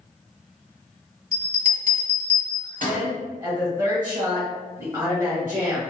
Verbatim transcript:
Then, at the third shot, the automatic jam.